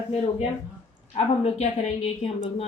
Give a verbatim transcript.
Clear हो गया। अब हम लोग क्या करेंगे कि हम लोग ना